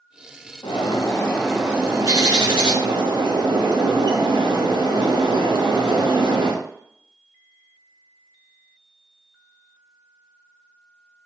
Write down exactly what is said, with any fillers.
(no speech)